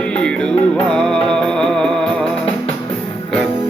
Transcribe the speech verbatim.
விடுவார்.